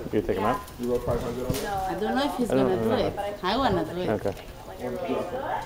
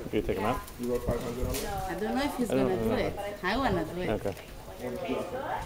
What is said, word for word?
You take him out? You wrote five hundred on it? No, I don't know if he's going to do it. I want to do it. Okay.